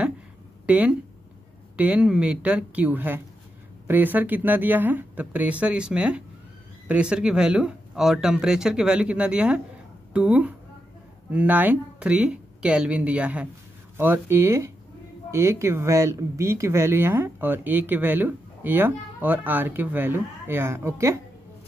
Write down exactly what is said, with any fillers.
Ten ten metre cube है। Pressure कितना दिया है, तो प्रेशर इसमें प्रेशर की वैल्यू और टेम्परेचर की वैल्यू कितना दिया है, टू नाइन थ्री केल्विन दिया है। और ए ए की वैल्यू बी की वैल्यू यहाँ है और ए की वैल्यू यह और आर की वैल्यू यह है। ओके।